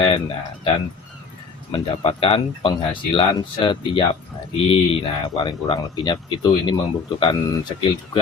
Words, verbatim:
Nah, dan mendapatkan penghasilan setiap hari. Nah, paling kurang lebihnya begitu. Ini membutuhkan skill juga.